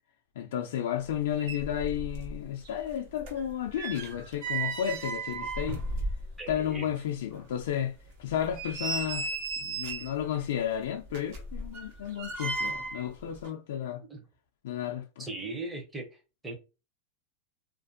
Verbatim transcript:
Entonces, igual según yo necesitáis. Necesitáis estar como atlético, ¿cachai? Como fuerte, ¿cachai? Necesitáis estar en un buen físico. Entonces, quizás otras personas no lo considerarían, pero yo es un buen punto. Me gustó esa parte de la, de la respuesta. Sí, es que ten-